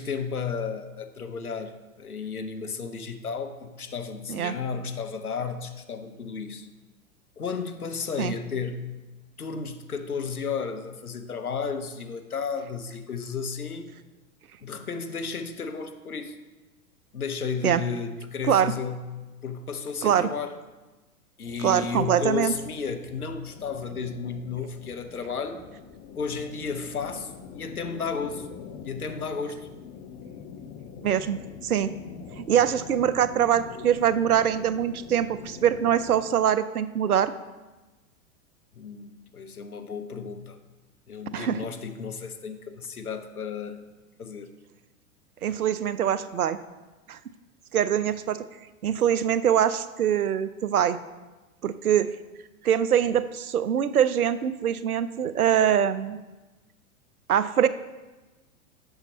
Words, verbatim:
tempo a, a trabalhar em animação digital, porque gostava de desenhar, yeah. gostava de artes, gostava de tudo isso. Quando passei Sim. a ter turnos de catorze horas a fazer trabalhos e noitadas e coisas assim, de repente deixei de ter gosto por isso. Deixei de, yeah. de querer claro. fazer, porque passou a ser claro. trabalho. E claro, completamente. Eu assumia que não gostava desde muito novo, que era trabalho, hoje em dia faço e até me dá gozo. E até me dá gosto. Mesmo, sim. E achas que o mercado de trabalho português vai demorar ainda muito tempo a perceber que não é só o salário que tem que mudar? Hum, pois é uma boa pergunta. É um diagnóstico que não sei se tenho capacidade para fazer. Infelizmente eu acho que vai. Se queres a minha resposta, infelizmente eu acho que, que vai. Porque temos ainda pessoa, muita gente, infelizmente, uh, à frente